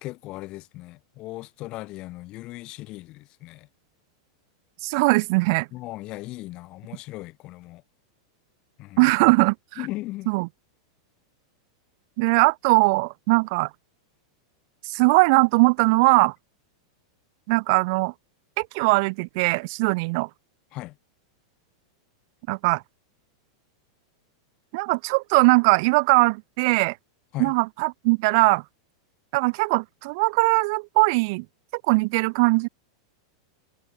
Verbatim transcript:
結構あれですね。オーストラリアのゆるいシリーズですね。そうですね。もう、いや、いいな。面白い、これも。うん。そう。で、あと、なんか、すごいなと思ったのは、なんかあの、駅を歩いてて、シドニーの。はい。なんか、なんかちょっとなんか違和感あって、はい。なんかパッと見たら、なんか結構トム・クルーズっぽい、結構似てる感じ